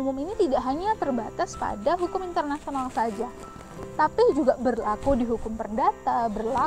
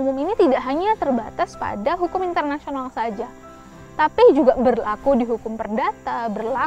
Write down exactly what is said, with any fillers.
umum ini tidak hanya terbatas pada hukum internasional saja, tapi juga berlaku di hukum perdata, berlaku